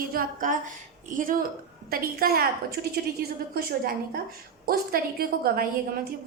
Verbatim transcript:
ये जो आपका ये जो तरीका है आपको छोटी छोटी चीज़ों पे खुश हो जाने का, उस तरीके को गवाइएगा मत।